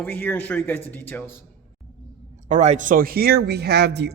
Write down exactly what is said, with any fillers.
over here and show you guys the details. All right, so here we have the